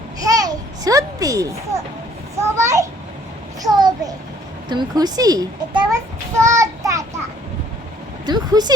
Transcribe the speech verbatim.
সত্যি সবাই খাবে। তুমি খুশি? এটা আমার টাটা। তুমি খুশি?